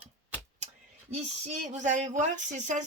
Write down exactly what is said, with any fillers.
Ici, vous allez voir, c'est ça,